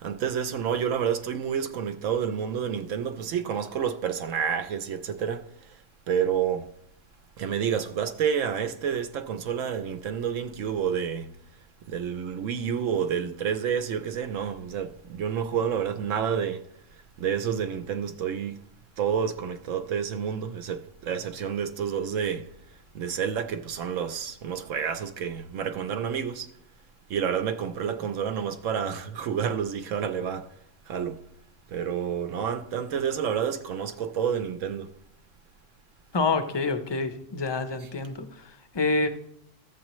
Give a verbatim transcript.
Antes de eso, no, yo la verdad estoy muy desconectado del mundo de Nintendo. Pues sí, conozco los personajes y etcétera. Pero que me digas, ¿jugaste a este de esta consola de Nintendo GameCube o de del Wii U o del tres D S, yo qué sé? No, o sea, yo no he jugado la verdad nada de, de esos de Nintendo. Estoy todo desconectado de ese mundo, excep- a excepción de estos dos de, de Zelda, que pues son los, unos juegazos que me recomendaron amigos. Y la verdad me compré la consola nomás para jugarlos. Dije, ahora le va, jalo. Pero no, an- antes de eso la verdad desconozco todo de Nintendo. Oh, ok, ok, ya, ya entiendo. Eh,